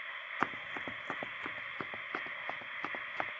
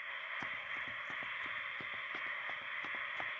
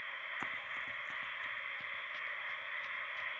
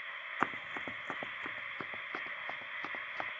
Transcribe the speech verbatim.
(no speech)